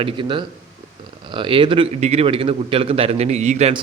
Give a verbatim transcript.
പഠിക്കുന്ന ഏതൊരു ഡിഗ്രി പഠിക്കുന്ന കുട്ടികൾക്കും തരുന്നതിന് ഈ ഗ്രാൻഡ്